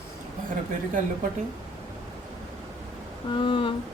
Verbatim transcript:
ഭയങ്കര പേര് കല്ലുപ്പട്ട്